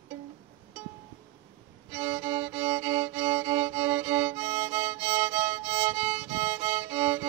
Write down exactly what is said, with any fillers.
(no speech)